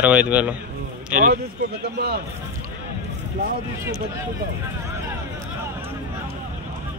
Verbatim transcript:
అరవై ఐదు వేలు